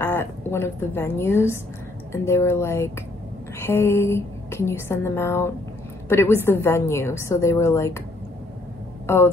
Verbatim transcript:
at one of the venues and they were like, hey, can you send them out? But it was the venue, so they were like, oh,